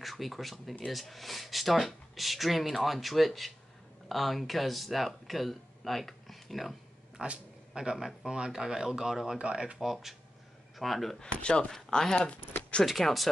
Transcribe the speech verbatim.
next week or something is start streaming on Twitch, um, cause that, cause like, you know, I, I got microphone, I, I got Elgato, I got Xbox, so why not do it? So I have Twitch account, so